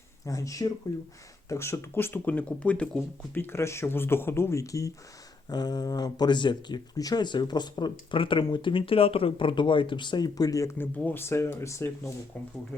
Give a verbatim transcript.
ганчіркою. Так що таку штуку не купуйте, купіть краще воздуходув, в який е, по розетці включається. Ви просто притримуєте вентилятор, продуваєте все і пилі як не було, все, все як новий комп виглядає.